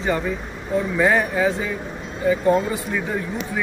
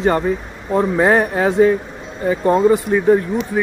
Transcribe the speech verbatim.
जावे और मैं as a Congress leader youth leader